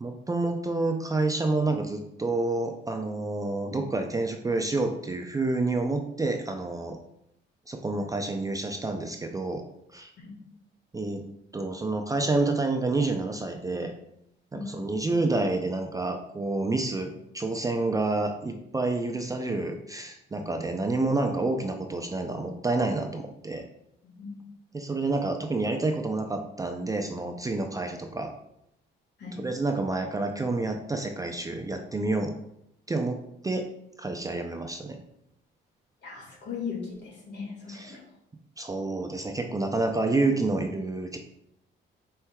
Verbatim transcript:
もともと会社もなんかずっと、あの、どっかで転職しようっていうふうに思って、あの、そこの会社に入社したんですけど、えーっと、その会社辞めたタイミングがにじゅうななさいで、なんかそのにじゅう代でなんかこうミス、挑戦がいっぱい許される中で何もなんか大きなことをしないのはもったいないなと思って、で、それでなんか特にやりたいこともなかったんで、その次の会社とか、はい。とりあえずなんか前から興味あった世界一周やってみようって思って会社辞めましたね。いやー、すごい勇気ですね、それ。そうですね、結構なかなか勇気のいる